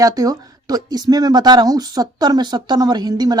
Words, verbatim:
आते हो तो इसमें मैं बता रहा हूँ सत्तर में सत्तर नंबर हिंदी में